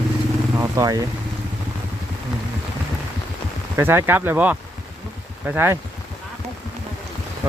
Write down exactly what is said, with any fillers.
เอาซอยไปใช้กลับเลยบ่ไปใช้